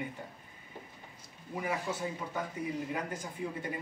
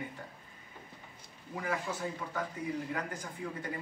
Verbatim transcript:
Una de las cosas importantes y el gran desafío que tenemos